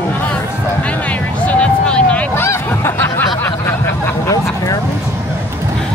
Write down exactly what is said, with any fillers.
Uh, I'm Irish, so that's probably my problem. Are those caramels?